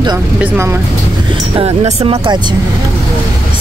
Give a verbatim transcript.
Без мамы. На самокате.